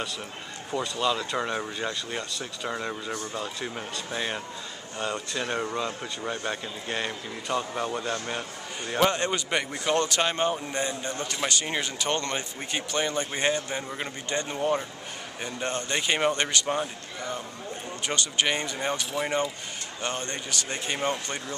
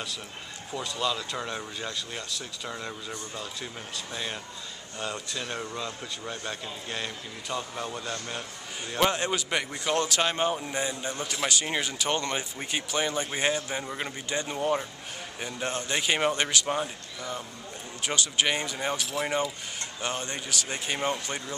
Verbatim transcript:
and forced a lot of turnovers. You actually got six turnovers over about a two-minute span. Uh, a ten oh run puts you right back in the game. Can you talk about what that meant for the outcome? Well, it was big. We called a timeout, and, and I looked at my seniors and told them if we keep playing like we have been, we're going to be dead in the water. And uh, they came out, they responded. Um, Joseph James and Alex Bueno, uh, they just they came out and played really